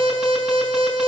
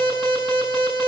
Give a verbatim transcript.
(no speech)